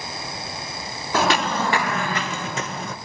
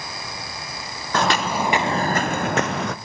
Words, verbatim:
(no speech)